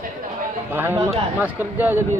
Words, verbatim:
bahan mas, mas kerja jadi